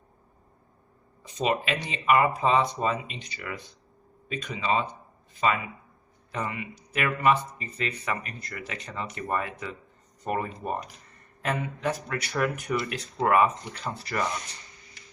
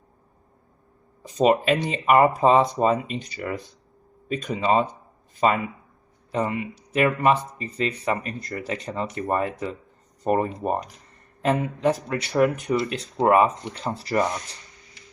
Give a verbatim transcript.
for any r plus one integers, we could not find, um, there must exist some integer that cannot divide the following one. And let's return to this graph we construct.